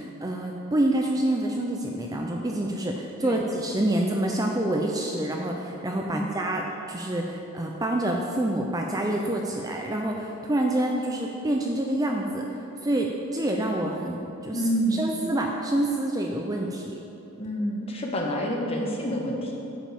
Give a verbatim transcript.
呃，不应该出现在兄弟姐妹当中，毕竟就是做了几十年这么相互维持，然后然后把家就是呃帮着父母把家业做起来，然后突然间就是变成这个样子，所以这也让我很就是深思吧，深思这个问题。嗯，这是本来的人性的问题。